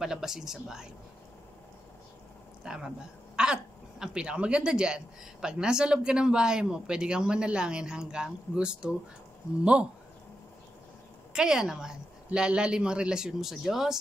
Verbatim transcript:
palabasin sa bahay mo. Tama ba? At ang pinakamaganda dyan, pag nasa loob ka ng bahay mo, pwede kang manalangin hanggang gusto mo. Kaya naman, lalalim ang relasyon mo sa Diyos,